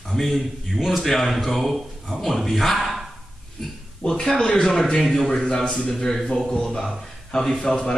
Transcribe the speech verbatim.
I mean, you want to stay out in the cold. I want to be hot. Well, Cavaliers owner Dan Gilbert has obviously been very vocal about how he felt about